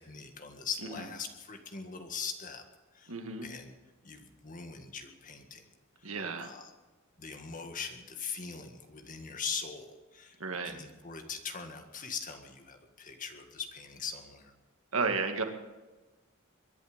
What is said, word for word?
technique on this Mhm. last freaking little step, Mhm. and you've ruined your painting. Yeah. Uh, the emotion, the feeling within your soul, and Right. then for it to turn out, please tell me you have a picture of this painting somewhere. Oh, yeah, I got